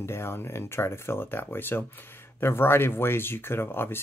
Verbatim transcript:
down and try to fill it that way. So there are a variety of ways you could have obviously